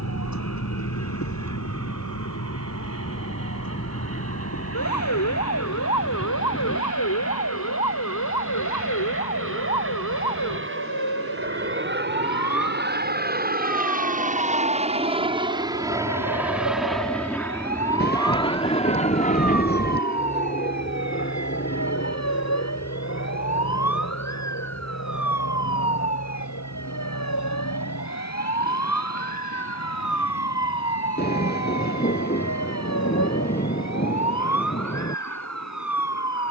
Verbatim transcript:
(no speech)